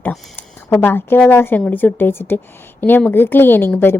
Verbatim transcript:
കേട്ടോ. അപ്പോൾ ബാക്കിയുള്ള ദോശയും കൂടി ചുട്ട് വെച്ചിട്ട് ഇനി നമുക്ക് ക്ലീനിങ് പരിപാടി